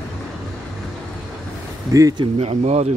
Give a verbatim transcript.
بيت المعماري